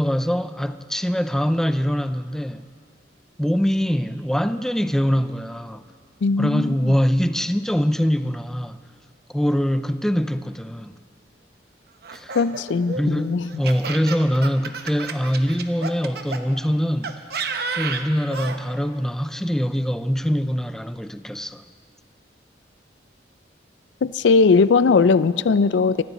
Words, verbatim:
가서 아침에 다음날 일어났는데 몸이 완전히 개운한 거야. 그래가지고 음. 와 이게 진짜 온천이구나. 그거를 그때 느꼈거든. 그렇지. 그래서 어 그래서 나는 그때 아 일본의 어떤 온천은 좀 우리나라랑 다르구나. 확실히 여기가 온천이구나라는 걸 느꼈어. 그치. 일본은 원래 온천으로